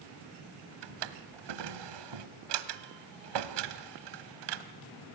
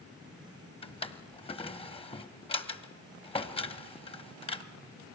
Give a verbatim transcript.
(no speech)